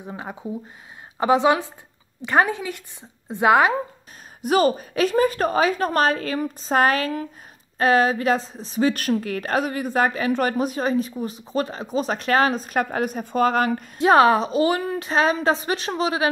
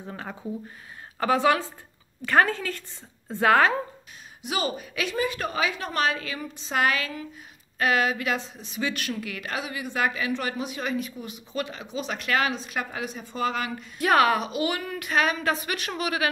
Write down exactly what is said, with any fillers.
Akku. Aber sonst kann ich nichts sagen. So, ich möchte euch nochmal eben zeigen, äh, wie das Switchen geht. Also wie gesagt, Android muss ich euch nicht groß, groß, groß erklären, das klappt alles hervorragend. Ja, und ähm, das Switchen wurde dann